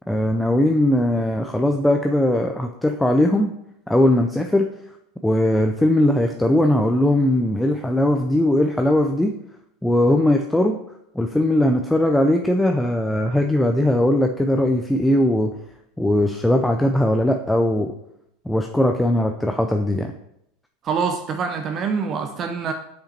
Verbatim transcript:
آه، ناويين آه، خلاص بقى كده هقترحه عليهم أول ما نسافر. والفيلم اللي هيختاروه أنا هقول لهم إيه الحلاوة في دي وإيه الحلاوة في دي، وهم يختاروا. والفيلم اللي هنتفرج عليه كده ه- هاجي بعديها أقول لك كده رأيي فيه إيه و... والشباب عجبها ولا لأ و... وأشكرك يعني على اقتراحاتك دي يعني. خلاص اتفقنا تمام، واستنى